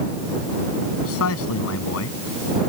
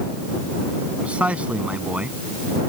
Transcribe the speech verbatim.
Precisely, my boy.